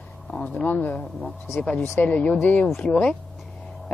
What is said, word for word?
On se demande euh, bon, si c'est pas du sel iodé ou fluoré.